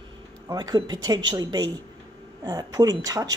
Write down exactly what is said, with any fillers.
I could potentially be uh, put in touch